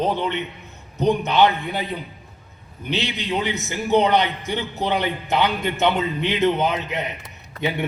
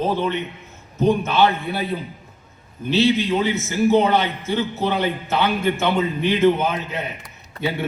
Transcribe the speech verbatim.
போதொழில் பூந்தாள் இணையும் நீதியொளிர் செங்கோலாய் திருக்குறளை தாங்கு தமிழ் நீடு வாழ்க என்று